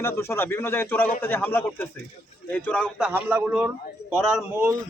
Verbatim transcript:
দোষরা বিভিন্ন জায়গায় চোরাগোপ্তা যে হামলা করতেছে, এই চোরাগোপ্তা হামলাগুলোর করার মূল